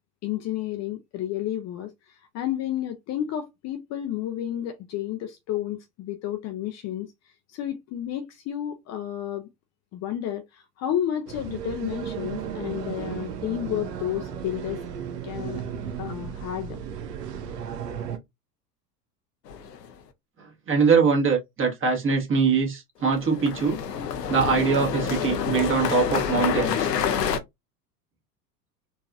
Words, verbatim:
engineering really was. And when you think of people moving giant stones without emissions, so it makes you uh, wonder how much uh, determinations and uh, teamwork those builders can, uh, had. Another wonder that fascinates me is Machu Picchu, the idea of a city built on top of mountains.